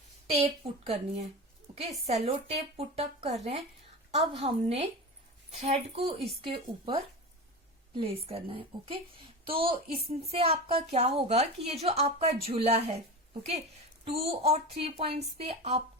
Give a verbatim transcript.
Tape put करनी है। Okay, cello tape put up कर रहे हैं। अब हमने थ्रेड को इसके ऊपर प्लेस करना है। ओके, तो इससे आपका क्या होगा कि ये जो आपका झूला है, ओके, टू और थ्री पॉइंट्स पे आप